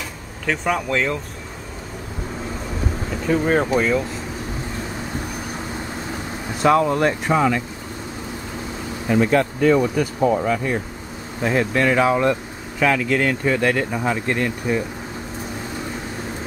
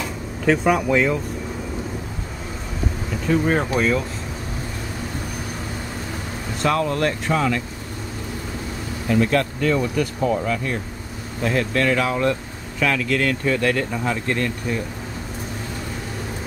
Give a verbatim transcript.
two front wheels and two rear wheels. It's all electronic, and we got to deal with this part right here. They had bent it all up trying to get into it. They didn't know how to get into it.